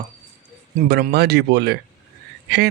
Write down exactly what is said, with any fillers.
ब्रह्मा जी बोले, हे